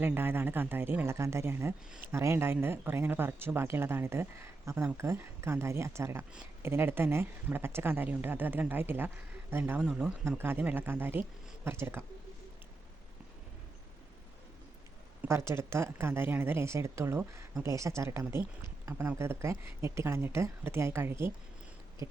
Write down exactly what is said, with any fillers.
ഉണ്ടായതാണ് കാന്താരി, വെള്ളക്കാന്താരിയാണ്. നിറയെ ഉണ്ടായിട്ടുണ്ട്, കുറേ ഞങ്ങൾ പറിച്ചു, ബാക്കിയുള്ളതാണിത്. അപ്പോൾ നമുക്ക് കാന്താരി അച്ചാറിടാം. ഇതിൻ്റെ അടുത്ത് തന്നെ നമ്മുടെ പച്ച കാന്താരി ഉണ്ട്, അത് അധികം ഉണ്ടായിട്ടില്ല, അത് ഉണ്ടാവുന്നുള്ളൂ. നമുക്ക് ആദ്യം വെള്ളക്കാന്താരി പറിച്ചെടുക്കാം. പറിച്ചെടുത്ത കാന്താരിയാണിത്, ലേശം എടുത്തുള്ളൂ, നമുക്ക് ലേശം അച്ചാറിട്ടാൽ മതി. അപ്പോൾ നമുക്കിതൊക്കെ ഞെട്ടി കളഞ്ഞിട്ട് വൃത്തിയായി കഴുകി